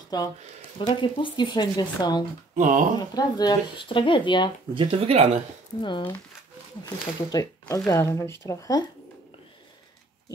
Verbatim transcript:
To, bo takie pustki wszędzie są. No. Naprawdę, jak gdzie, tragedia. Gdzie te wygrane? No. Muszę tutaj ogarnąć trochę.